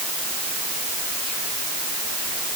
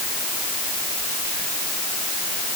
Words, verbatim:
(no speech)